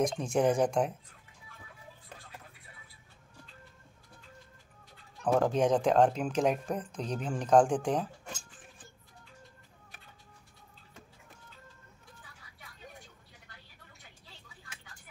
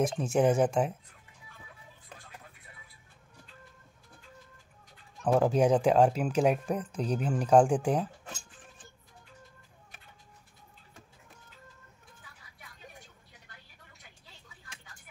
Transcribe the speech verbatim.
Test नीचे रह जाता है। और अभी आ जाते हैं आरपीएम के लाइट पे, तो ये भी हम निकाल देते हैं।